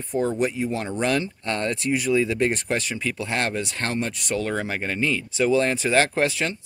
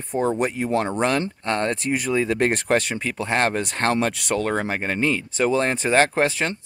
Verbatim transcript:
for what you want to run. Uh, that's usually the biggest question people have is how much solar am I going to need? So we'll answer that question.